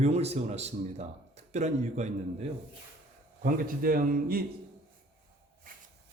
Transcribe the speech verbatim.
교형을 세워놨습니다. 특별한 이유가 있는데요. 광개토대왕이